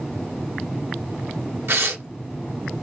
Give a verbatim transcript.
(no speech)